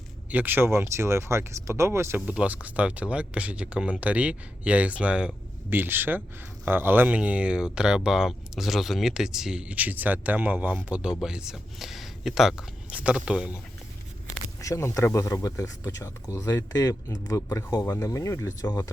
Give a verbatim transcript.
Якщо вам ці лайфхаки сподобалися, будь ласка, ставте лайк, пишіть коментарі, я їх знаю більше, але мені треба зрозуміти, ці, чи ця тема вам подобається. І так, стартуємо. Що нам треба зробити спочатку? Зайти в приховане меню, для цього